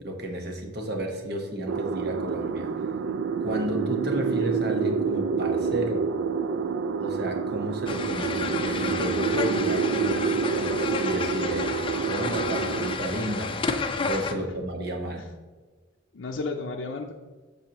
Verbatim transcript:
lo que necesito saber sí o sí antes de ir a Colombia. Cuando tú te refieres a alguien como parcero, o sea, ¿cómo se lo o se lo tomaría mal? No se lo tomaría mal.